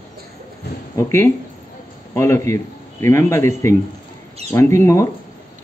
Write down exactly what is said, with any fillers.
Okay, all of you remember this thing. One thing more,